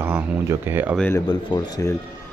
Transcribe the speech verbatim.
रहा हूँ जो कि है अवेलेबल फॉर सेल।